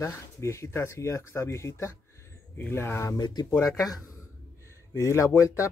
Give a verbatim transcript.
La viejita, así ya está viejita, y la metí por acá, le di la vuelta